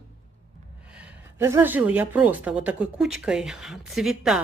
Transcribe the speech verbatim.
Разложила я просто вот такой кучкой цвета